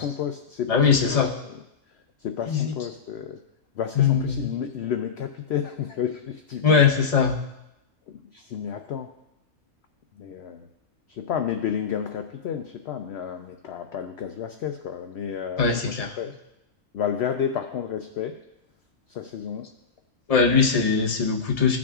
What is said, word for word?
son poste. C'est ah oui, c'est ça. C'est pas son poste. Parce qu'en plus, il, met, il le met capitaine. Ouais, c'est ça. Je dis, mais attends. Mais, euh, je sais pas, mais Bellingham capitaine, je sais pas, mais, euh, mais pas, pas Lucas Vazquez, quoi. Mais, euh, ouais, c'est clair. Valverde, par contre, respect, sa saison. Ouais, lui, c'est le couteau